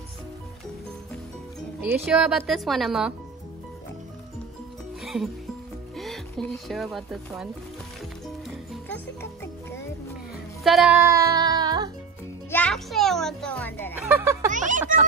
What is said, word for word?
Are you sure about this one, Emma? Are you sure about this one? Let's look at the good one. Ta-da! Yeah, actually I want the one that I want.